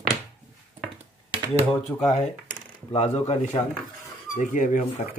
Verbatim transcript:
ये हो चुका है प्लाजो का निशान। देखिए अभी हम कट